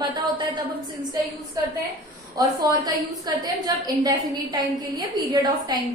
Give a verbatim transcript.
पता होता है तब हम सिंस का यूज करते हैं और फॉर का यूज करते हैं जब इंडेफिनिट टाइम के लिए पीरियड ऑफ टाइम